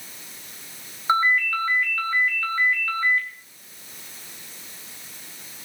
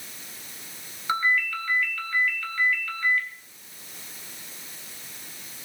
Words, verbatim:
(no speech)